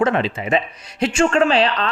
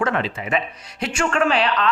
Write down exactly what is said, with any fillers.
ಕೂಡ ನಡೀತಾ ಇದೆ. ಹೆಚ್ಚು ಕಡಿಮೆ